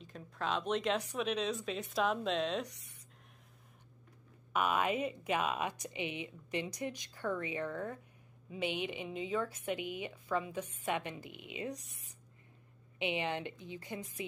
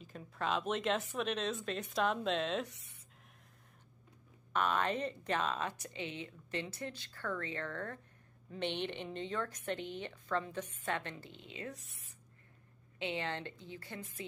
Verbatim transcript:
You can probably guess what it is based on this. I got a vintage Courier made in New York City from the seventies. And you can see